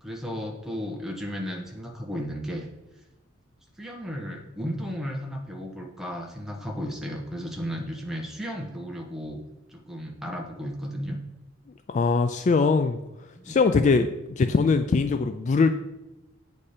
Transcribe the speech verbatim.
그래서 또 요즘에는 생각하고 있는 게 수영을, 운동을 하나 배워볼까 생각하고 있어요. 그래서 저는 요즘에 수영 배우려고 조금 알아보고 있거든요. 아, 수영. 수영 되게, 이제 저는 개인적으로 물을